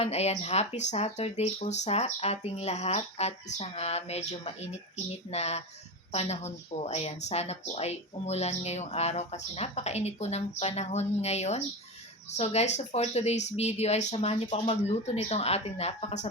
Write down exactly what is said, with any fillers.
Ayan, happy Saturday po sa ating lahat at isang uh, medyo mainit-init na panahon po. Ayan, sana po ay umulan ngayong araw kasi napakainit po ng panahon ngayon. So guys, so for today's video ay samahan niyo po ako magluto nitong ating napakasarap